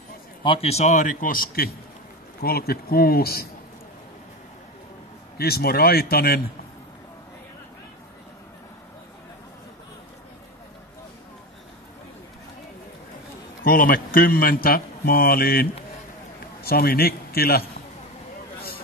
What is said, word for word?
Aki Saarikoski kolmekymmentäkuusi, Ismo Raitanen kolmekymmentä maaliin, Sami Nikkilä